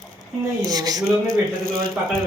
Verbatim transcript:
नाही, गुलाब नाही भेटला तर गुलाबाची पाकळ्या